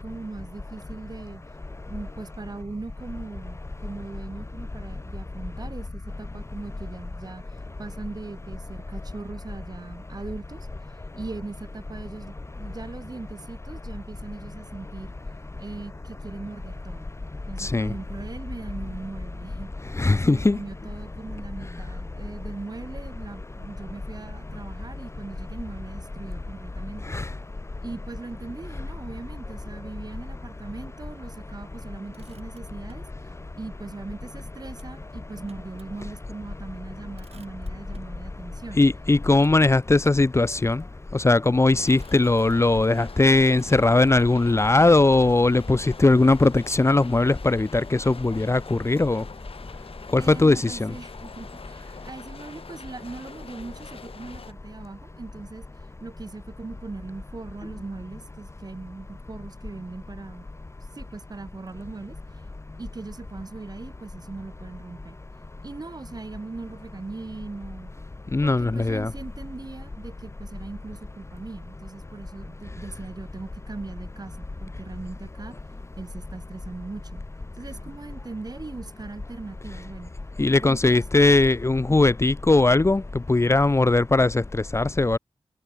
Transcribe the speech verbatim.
como más difícil de, mm, pues para uno como, como dueño, como para de afrontar es esa etapa como de que ya, ya pasan de, de ser cachorros a ya adultos y en esa etapa ellos, ya los dientecitos ya empiezan ellos a sentir eh, que quieren morder todo. Entonces, por Sí. ejemplo, él me dañó un mueble, se me comió todo como la mitad eh, del mueble, la- yo me fui a trabajar y cuando llegué el mueble destruido completamente. Y pues lo entendí, ¿no? Obviamente, o sea, vivía en el apartamento, lo sacaba pues solamente a hacer necesidades y pues obviamente se estresa y pues mordió los muebles como también a llamar, a manera de llamar la atención. ¿Y, y cómo manejaste esa situación? O sea, ¿cómo hiciste? ¿Lo, lo dejaste encerrado en algún lado? ¿O le pusiste alguna protección a los muebles para evitar que eso volviera a ocurrir? ¿O cuál fue tu A decisión? ese, a ese mueble pues la- no lo movió mucho, se fue como en la parte de abajo, entonces lo que hice fue como ponerle un forro a los muebles, que, es- que hay forros que venden para, sí, pues para forrar los muebles y que ellos se puedan subir ahí, pues eso no lo pueden romper. Y no, o sea, digamos, no lo regañé, no, No, porque no es la pues él idea. sí entendía de que pues era incluso culpa mía, entonces por eso de- decía yo, tengo que cambiar de casa, porque realmente acá él se está estresando mucho. Entonces es como de entender y buscar alternativas, bueno, ¿Y le entonces conseguiste un juguetico o algo que pudiera morder para desestresarse o